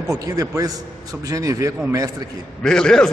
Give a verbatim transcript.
Um pouquinho depois sobre G N V com o mestre aqui. Beleza?